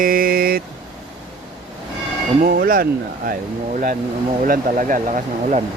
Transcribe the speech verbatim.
Umuulan. Ay, umuulan. Umuulan talaga. Lakas ng ulan.